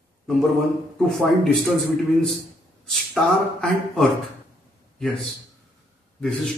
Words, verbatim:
Number one, to find distance between star and earth. Yes, this is